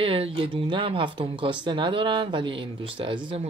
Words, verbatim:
یه دونه هم هفتم کاسته ندارن، ولی این دوست عزیزمون